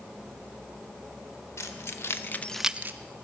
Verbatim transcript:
(no speech)